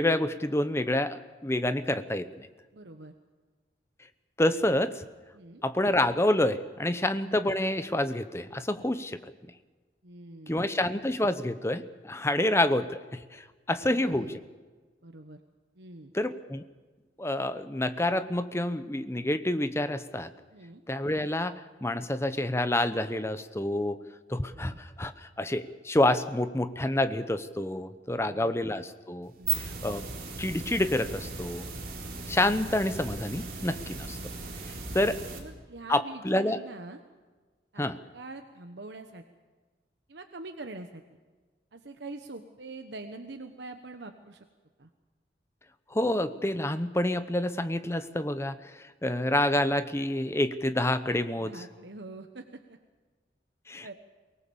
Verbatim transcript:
वेगळ्या गोष्टी दोन वेगळ्या वेगाने करता येत नाहीत. बरोबर. तसंच हं. आपण रागावलोय आणि शांतपणे श्वास घेतोय, असं होऊच शकत नाही. किंवा हं. शांत श्वास घेतोय आणि रागवतोय, असंही होऊ शकतं. बरोबर. हं. तर अ, नकारात्मक किंवा वि निगेटिव्ह विचार असतात, हं. त्यावेळेला माणसाचा चेहरा लाल झालेला असतो. तो असे श्वास मोठमोठ्यांदा घेत असतो. तो रागावलेला असतो. अ, चिड-चिड करत असतो. शांत आणि समाधानी नक्की नसतो. तर मग ह्या आपल्याला विचारांना हां. तात्काळ थांबवण्यासाठी किंवा कमी करण्यासाठी असे काही सोपे दैनंदिन उपाय आपण वापरू शकतो का? हो, ते लहानपणी आपल्याला सांगितलं असतं बघा, अ, राग आला की एक ते दहा आकडे मोज. दहा आकडे. हो. खरं.